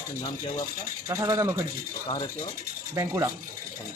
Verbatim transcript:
नाम क्या हुआ आपका? तथागत मुखर्जी। कहाँ रहते हो? बैंकुड़ा।